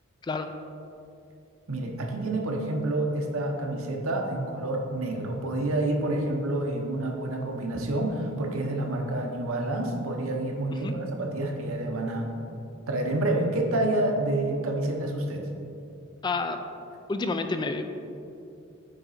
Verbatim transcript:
Claro. Mire, aquí tiene, por ejemplo, esta camiseta en color negro. Podría ir, por ejemplo, en una buena combinación, porque es de la marca New Balance. Podrían ir muy bien Ujú. con las zapatillas que ya le van a traer en breve. ¿Qué talla de camiseta es usted? Ah, últimamente me